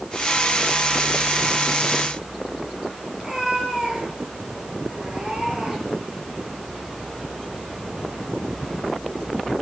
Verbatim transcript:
(no speech)